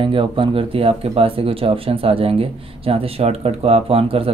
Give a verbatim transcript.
open करते ही आपके पास से कुछ ऑप्शंस आ जाएंगे जहाँ से शॉर्टकट को आप ऑन कर सकते